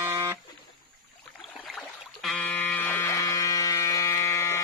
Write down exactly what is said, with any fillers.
(no speech)